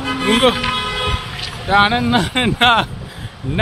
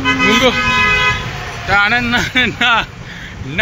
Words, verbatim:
Tunggu. Tahanan na.